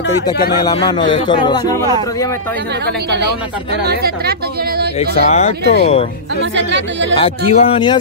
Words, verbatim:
carterita que andan en la mano de estorbo. El otro día me estaba diciendo que le encargaba una cartera abierta. Exacto. Aquí van a venir